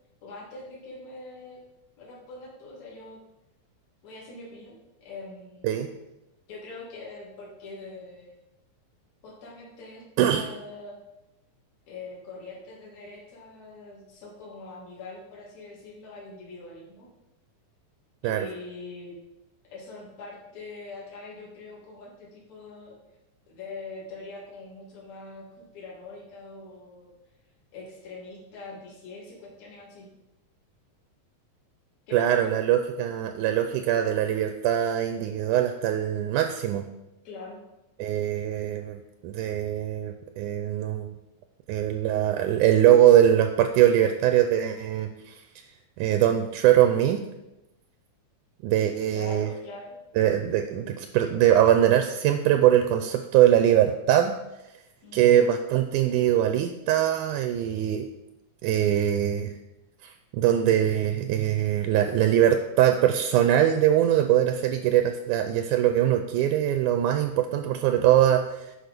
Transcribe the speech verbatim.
Como antes de que me respondas tú, o sea, yo voy a decir mi opinión. Em, Sí. yo creo que porque justamente estas eh, corrientes de derecha son como amigables, por así decirlo, al individualismo. Claro. Y eso en parte atrae, yo creo, como este tipo de teoría como mucho más conspiranoica o extremista, anticiencia y cuestiones así. ¿Qué Claro, pensáis la tú? lógica, la lógica de la libertad individual hasta el máximo. Claro, Eh, de, eh, no, eh, la- el logo de los partidos libertarios de eh, Don't Tread on Me, claro, de, claro. de, de- de exper- de abandonarse siempre por el concepto de la libertad, que Ujú. es bastante individualista y eh, donde eh, la, la libertad personal de uno de poder hacer y querer hacer, y hacer lo que uno quiere es lo más importante por sobre todo